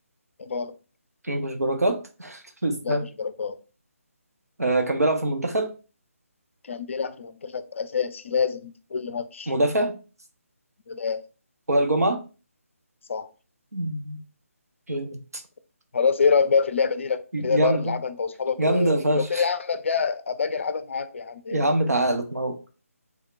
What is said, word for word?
مبارك. مش بركات؟ لا مش بركات. آه كان بيلعب في المنتخب. كان بيلعب في المنتخب أساسي لازم في كل ماتش. مدافع. مدافع. وائل جمعة. صح. جامد. خلاص ايه رايك بقى في اللعبه دي؟ لك كده بقى نلعبها انت واصحابك. جامده فشخ. يا عم ابقى ابقى العبها معاك يا عم. يا عم تعالى اتمرن.